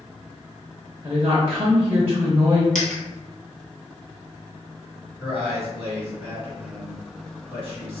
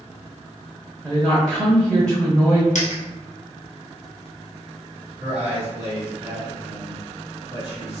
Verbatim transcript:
I did not come here to annoy you. Her eyes blazed at him, but she